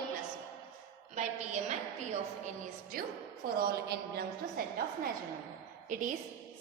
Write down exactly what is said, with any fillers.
plus one by P M I, P of n is true for all n belongs to set of natural number. It is